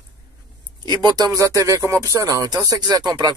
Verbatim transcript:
E botamos a T V como opcional. Então, se você quiser comprar